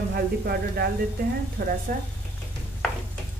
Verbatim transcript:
हल्दी पाउडर डाल देते हैं थोड़ा सा।